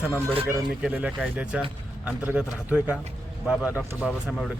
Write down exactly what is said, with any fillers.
आंबेडकरांनी केलेल्या कायद्याच्या अंतर्गत राहतोय का? बाबा डॉक्टर बाबासाहेब आंबेडकर